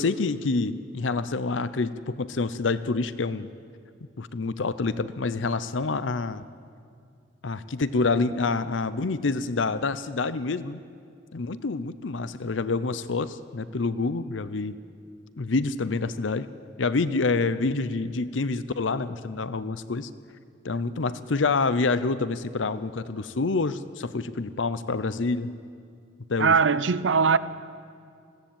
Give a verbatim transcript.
sei que, que em relação a, acredito, por conta de ser uma cidade turística, é um custo muito alto ali também, mas em relação a, a arquitetura, a, a boniteza assim, da, da cidade mesmo, é muito, muito massa, cara. Eu já vi algumas fotos, né, pelo Google, já vi vídeos também da cidade, já vi é, vídeos de, de quem visitou lá, né, mostrando algumas coisas. Então, muito massa. Tu já viajou também assim, para algum canto do sul ou só foi tipo de Palmas para Brasília? Cara, te falar